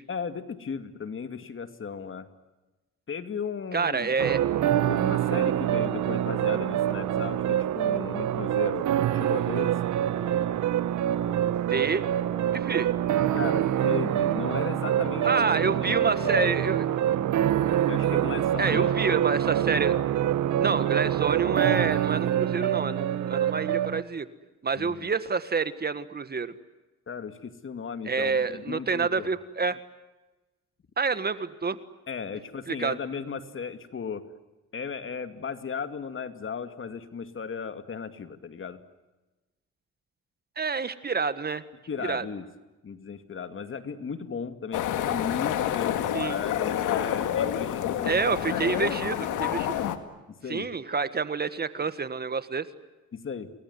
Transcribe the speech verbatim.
É, detetive, pra mim é investigação, é. Teve um... Cara, é... uma série que veio depois baseada nisso, né? Sabe? Teve? Cara, teve. Não era exatamente... Ah, assim, eu vi uma série... Eu, eu acho que é Glass Onion. É, eu vi essa série... Não, Glass Onion é... não é num cruzeiro, não. É, num... é numa ilha paradisíaca. Mas eu vi essa série que é num cruzeiro. Cara, eu esqueci o nome. É... Então, não tem nada a ver com... É... Ah, é no mesmo produtor? É, é tipo assim, Explicado. é da mesma série, tipo, é, é baseado no Knives Out, mas é tipo uma história alternativa, tá ligado? É, inspirado, né? Inspirado, inspirado. Isso, não dizer inspirado, mas é muito bom também. Sim. É, eu fiquei investido, fiquei investido. Sim, que a mulher tinha câncer num negócio desse. Isso aí.